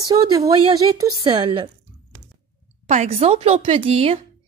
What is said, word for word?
de voyager tout seul. Par exemple, on peut dire